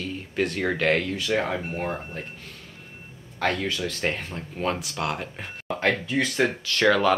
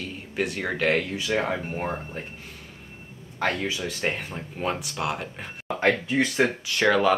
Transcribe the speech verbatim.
busier day. Usually I'm more like, I usually stay in like one spot. I used to share a lot